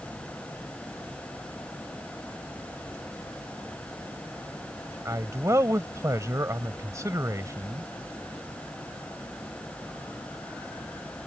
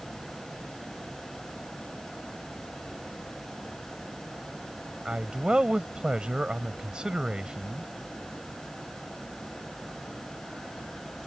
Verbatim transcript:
I dwell with pleasure on the consideration